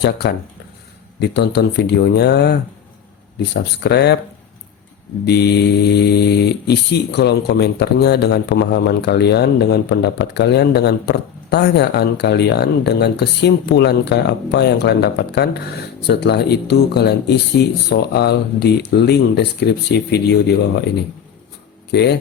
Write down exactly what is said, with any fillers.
bacakan. Ditonton videonya, di subscribe, diisi kolom komentarnya dengan pemahaman kalian, dengan pendapat kalian, dengan pertanyaan kalian, dengan kesimpulan apa yang kalian dapatkan. Setelah itu kalian isi soal di link deskripsi video di bawah ini. Oke.